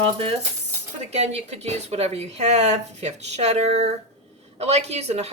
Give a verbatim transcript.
all this. But again, you could use whatever you have. If you have cheddar, I like using a